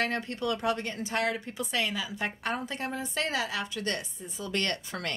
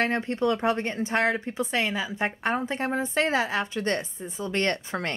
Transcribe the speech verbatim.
I know people are probably getting tired of people saying that. In fact, I don't think I'm going to say that after this. This will be it for me.